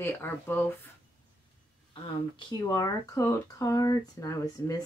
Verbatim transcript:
They are both um, Q R code cards, and I was missing